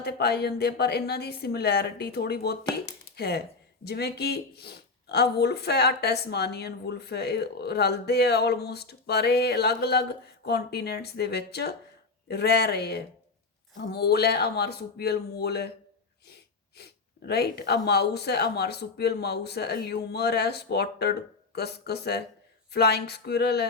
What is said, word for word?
ਤੇ ਪਾਏ ਜਾਂਦੇ ਆ, ਪਰ ਇਹਨਾਂ ਦੀ ਸਿਮਿਲੈਰਿਟੀ ਥੋੜੀ ਬਹੁਤੀ ਹੈ। ਜਿਵੇਂ ਕਿ ਆ ਵੁਲਫ ਹੈ, ਆ ਟੈਸਮਾਨੀਅਨ ਵੁਲਫ ਹੈ, ਇਹ ਰਲਦੇ ਆ ਆਲਮੋਸਟ, ਪਰ ਇਹ ਅਲੱਗ-ਅਲੱਗ ਕੌਂਟੀਨੈਂਟਸ ਦੇ ਵਿੱਚ ਰਹਿ ਰਹੇ ਹੈ। ਮੋਲ ਹੈ, ਆ ਮਾਰਸੂਪੀਅਲ ਮੋਲ ਹੈ, ਰਾਈਟ। ਆ ਮਾਊਸ ਹੈ, ਆ ਮਾਰਸੂਪੀਅਲ ਮਾਊਸ ਹੈ। ਲਿਊਮਰ ਹੈ, ਸਪॉटेड ਕਸਕਸ ਹੈ। ਫਲਾइंग स्क्विरल है,